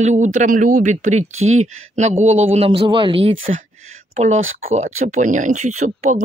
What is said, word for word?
Утром любит прийти, на голову нам завалиться, полоскаться, понянчить, чтобы